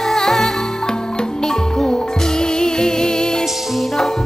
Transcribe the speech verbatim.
niku